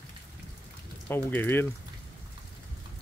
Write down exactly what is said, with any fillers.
Oh, qué bien.